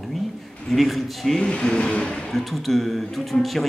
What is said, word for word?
Lui est l'héritier de, de toute, toute une kyrielle